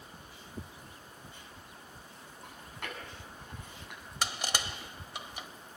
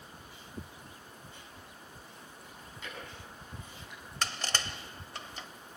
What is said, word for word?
(no speech)